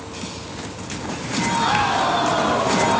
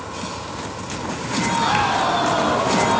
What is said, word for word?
(no speech)